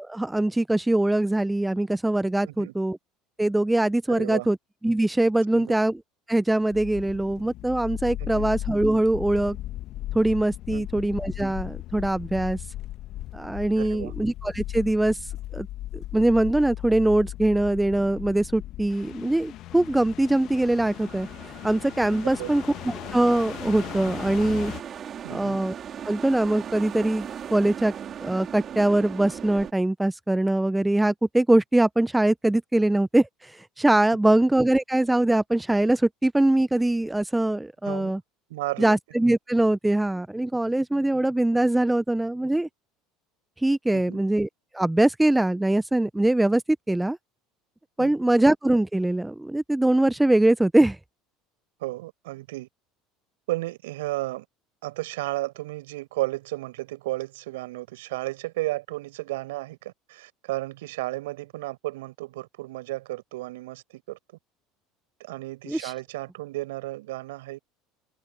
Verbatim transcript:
अ, आमची कशी ओळख झाली, आम्ही कसं वर्गात हं, हं. होतो. ते दोघे आधीच अरे वर्गात वाह! होते. मी विषय बदलून त्या ह्याच्यामध्ये गेलेलो. मग तो आमचा एक हं, हं. प्रवास हळू-हळू ओळख, थोडी हं. मस्ती, थोडी मजा, थोडा अभ्यास अरे आणि वाह! म्हणजे कॉलेजचे दिवस अ, म्हणजे म्हणतो ना थोडे नोट्स घेणं, देणं, मध्ये सुट्टी म्हणजे खूप गमती-जमती केलेलं आठवतंय. आमचं कॅम्पस पण खूप मोठं होतं आणि अ, म्हणतो ना मग कधीतरी कॉलेजच्या अ, कट्ट्यावर बसणं, टाईमपास करणं वगैरे ह्या कुठे गोष्टी आपण शाळेत कधीच केले नव्हते. शाळा बंक वगैरे काय जाऊ द्या, आपण शाळेला सुट्टी पण मी कधी असं हो, अ, मारले. जास्त घेतले नव्हते हां आणि कॉलेजमध्ये एवढं बिंदास झालं होतं ना, म्हणजे ठीक हं, आहे हं. म्हणजे अभ्यास केला, नाही असं नाही म्हणजे व्यवस्थित केला. हं. पण मजा करून केलेलं. म्हणजे ते दोन वर्ष वेगळेच होते. हो, अगदी. पण ह्या आता शाळा तुम्ही जे कॉलेजचं म्हटलं ते कॉलेजचं गाणं होतं. शाळेच्या काही आठवणीचं गाणं आहे का? कारण की शाळेमध्ये पण आपण म्हणतो भरपूर मजा करतो आणि मस्ती करतो. आणि ती इश शाळेची आठवण देणारं गाणं आहे?